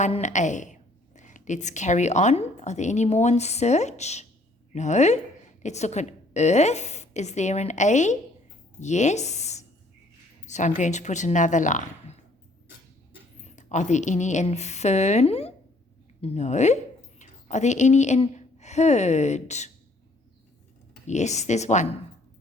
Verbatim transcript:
one A. Let's carry on. Are there any more in search? No. Let's look at Earth. Is there an A? Yes. So I'm going to put another line. Are there any in fern? No. Are there any in herd? Yes, there's one.